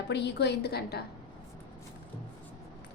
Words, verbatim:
అప్పుడు ఈగో ఎందుకంట?